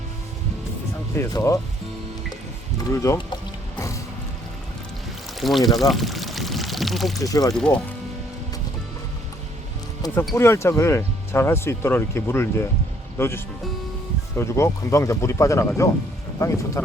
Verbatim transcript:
상태에서 물을 좀 구멍에다가 듬뿍 주셔가지고 항상 뿌리 활착을 잘 할 수 있도록 이렇게 물을 이제 넣어주십니다. 넣어주고 금방 이제 물이 빠져나가죠. 땅이 좋다는